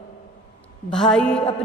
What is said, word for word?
भाई अपने